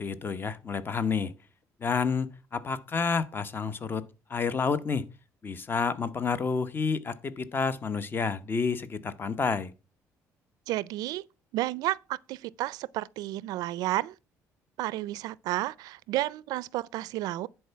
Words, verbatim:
seperti itu ya, mulai paham nih. Dan apakah pasang surut air laut nih bisa mempengaruhi aktivitas manusia di sekitar pantai? Jadi, banyak aktivitas seperti nelayan, pariwisata, dan transportasi laut